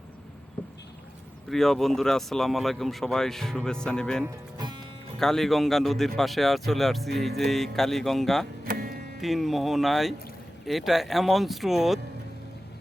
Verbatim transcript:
প্রিয় বন্ধুরা, আসসালামু আলাইকুম। সবাই শুভেচ্ছা নেবেন। কালীগঙ্গা নদীর পাশে আর চলে আসছি। এই যে এই কালীগঙ্গা তিন মোহনায়, এটা এমন স্রোত